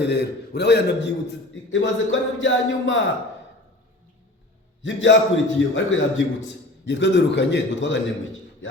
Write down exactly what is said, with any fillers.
rero uriya yanabyibutse ibaze ko ari bya nyuma y'ibyakurikiyeho ariko yabyibutse yitwa dorukanye ngo twaganire mu iki